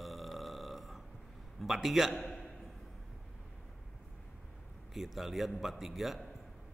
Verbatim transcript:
empat tiga. Kita lihat empat tiga.